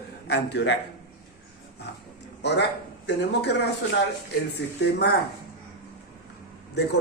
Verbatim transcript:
antioral. Ahora tenemos que relacionar el sistema de